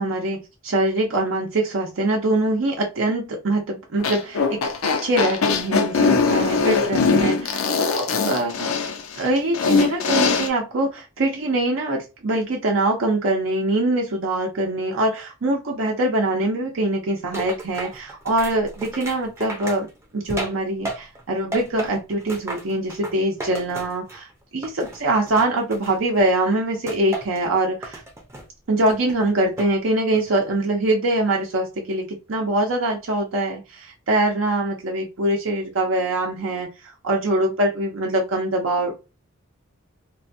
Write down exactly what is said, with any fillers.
हमारे शारीरिक और मानसिक स्वास्थ्य ना दोनों ही अत्यंत महत्व मतलब एक अच्छे रहते हैं, मुझे लगता है फिट रहते हैं। तो अ अ, ये चीज़ें ना कहीं न कहीं आपको फिट ही नहीं ना बस बल्कि तनाव कम करने, नींद में सुधार करने और मूड को बेहतर बनाने में भी कहीं न कहीं सहायक है। और देखिए ना मतलब अ, जो हमारी एरोबिक एक्टिविटीज़ होती हैं जैसे तेज़ चलना, ये सबसे आसान और प्रभावी व्यायामों में से एक है। और जॉगिंग हम करते हैं, कहीं न कहीं स्व मतलब हृदय हमारे स्वास्थ्य के लिए कितना बहुत ज़्यादा अच्छा होता है। तैरना मतलब एक पूरे शरीर का व्यायाम है और जोड़ों पर भी मतलब कम दबाव